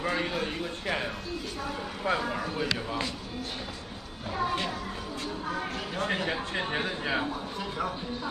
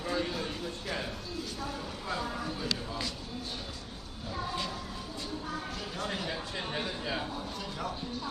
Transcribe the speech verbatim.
里边一个一个芡饭馆会去吗？芡钱芡钱的芡。